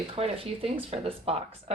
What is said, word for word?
Quite a few things for this box.